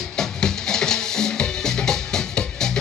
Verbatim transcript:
(no speech)